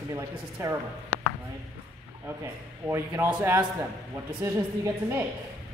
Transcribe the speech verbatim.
can be like, this is terrible, right? Okay. Or you can also ask them, what decisions do you get to make?